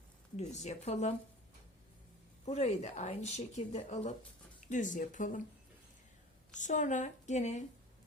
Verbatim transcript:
düz yapalım. Burayı da aynı şekilde alıp düz yapalım. Sonra gene